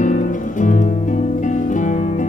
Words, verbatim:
(no speech)